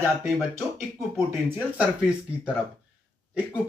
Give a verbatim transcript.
जाते हैं बच्चों इक्विपोटेंशियल सरफेस की तरफ। इक्विपोटेंशियल